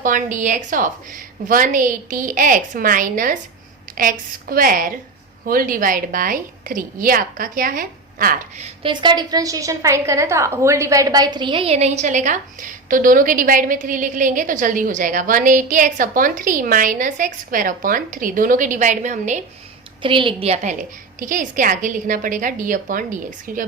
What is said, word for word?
upon dx of one hundred eighty x minus x square whole divide by three, ये आपका क्या है r। तो इसका डिफरेंशिएशन फाइंड करना है तो होल डिवाइड बाय थ्री है, ये नहीं चलेगा तो दोनों के डिवाइड में थ्री लिख लेंगे तो जल्दी हो जाएगा। One eighty x upon three minus x square upon three, दोनों के डिवाइड में हमने थ्री लिख दिया पहले, ठीक है। इसके आगे लिखना पड़ेगा डी अपॉन डी एक्स, क्योंकि